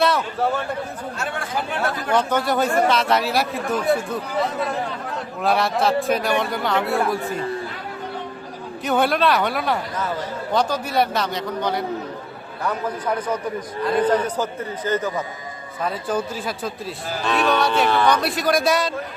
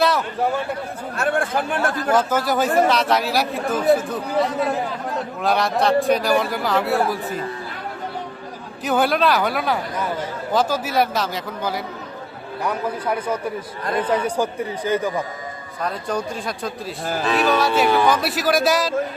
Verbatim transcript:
কত যে হয়েছে তা জানি না, কিন্তু শুধু ওনারা চাচ্ছে নেওয়ার জন্য, আমিও বলছি। কি হইলো না হইলো না কত দিলেন দাম এখন বলেন? দাম বলছি সাড়ে চৌত্রিশ, ছত্রিশ, এই তো ভাব সাড়ে চৌত্রিশ আর ছত্রিশ। কি বাবা একটু কম বেশি করে দেন।